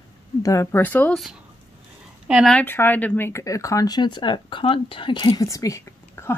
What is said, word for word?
the bristles. And I've tried to make a conscious, uh, con I can't even speak,